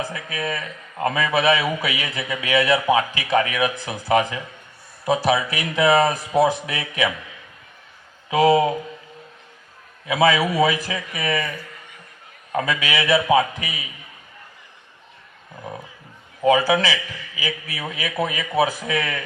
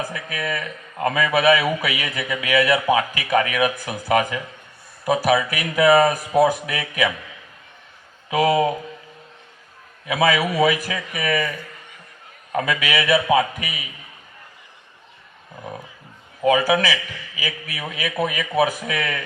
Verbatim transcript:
કે અમે બધા એવું કહીએ છીએ કે બે હજાર પાંચથી કાર્યરત સંસ્થા છે, તો થર્ટીન્થ સ્પોર્ટ્સ ડે કેમ્પ, તો એમાં એવું હોય છે કે અમે બે હજાર પાંચથી ઓલ્ટરનેટ એક દિવસ એક એક વર્ષે